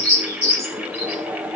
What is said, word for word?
(no speech)